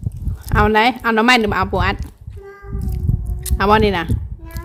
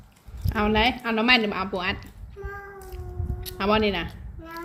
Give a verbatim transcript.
เอาไหนเอาน้ำมันหรือมาเอาปูอัดเอาว่านี่นะ